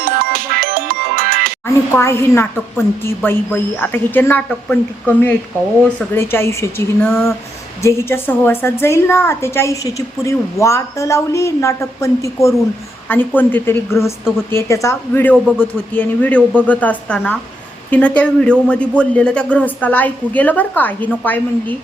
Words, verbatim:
आणि काय ही नाटकपंथी बाई बाई, आता हिच्या नाटकपंथी कमी आहेत का हो? सगळ्याच्या आयुष्याची हिनं जे हिच्या सहवासात जाईल ना त्याच्या आयुष्याची पुरी वाट लावली नाटकपंथी करून. आणि कोणते तरी गृहस्थ होते त्याचा व्हिडिओ बघत होती आणि व्हिडिओ बघत असताना हिनं त्या व्हिडिओमध्ये बोललेलं त्या गृहस्थाला ऐकू गेलं बरं का. हिनं काय म्हणली,